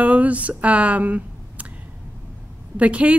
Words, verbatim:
Those, um, the case